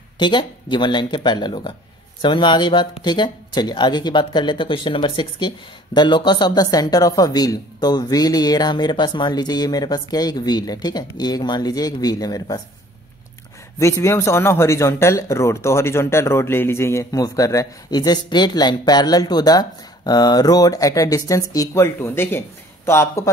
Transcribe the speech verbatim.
ठीक है, given line के पैरेलल होगा। समझ में आ गई बात, ठीक है। चलिए आगे की बात कर लेते हैं क्वेश्चन नंबर सिक्स की। The locus of the centre of a wheel, तो व्हील ये रहा मेरे पास, मान लीजिए ये मेरे पास क्या है, एक व्हील है, ठीक है, ये एक मान लीजिए एक व्हील है मेरे पास, विच moves on a horizontal road, तो हॉरिजॉन्टल रोड ले लीजिए, ये मूव कर रहा है, is a straight line parallel to the road at a distance equal to, देखिए तो आपको